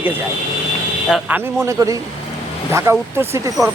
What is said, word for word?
যায়। আমি মনে করি ঢাকা উত্তর সিটি